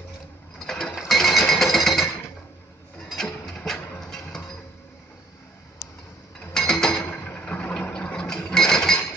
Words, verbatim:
(no speech)